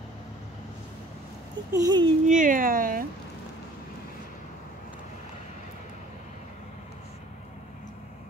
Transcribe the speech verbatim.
Yeah.